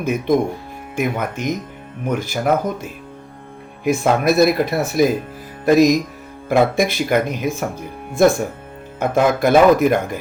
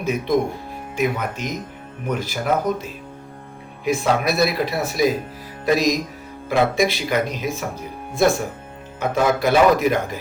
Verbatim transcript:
देतो तेव्हा ती मूर्छना होते. हे सांगणे जरी कठीण असले तरी प्रात्यक्षिकाने हे समजेल. जसं आता कलावती राग आहे.